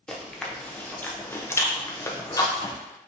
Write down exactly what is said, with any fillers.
(no speech)